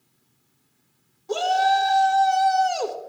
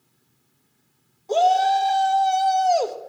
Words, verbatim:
Woo!